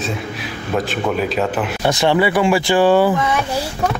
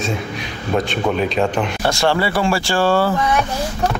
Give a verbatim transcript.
बच्चों को लेके आता हूँ। अस्सलाम वालेकुम बच्चों।